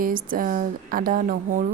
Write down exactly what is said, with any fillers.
paste, আদা নহৰু